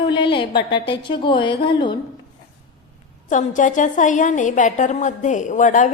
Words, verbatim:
ठेवलेले बटाट्याचे गोळे घालून चमच्याच्या साहाय्याने बॅटरमध्ये वडा